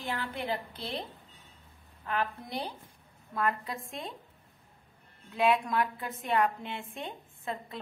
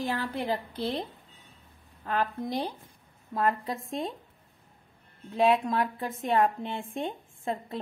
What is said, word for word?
यहाँ पे रख के आपने मार्कर से, ब्लैक मार्कर से आपने ऐसे सर्कल